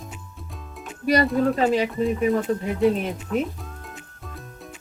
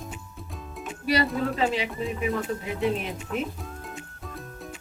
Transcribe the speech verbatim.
পেঁয়াজগুলোকে আমি এক মিনিটের মতো ভেজে নিয়েছি।